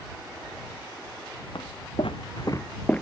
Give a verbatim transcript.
(no speech)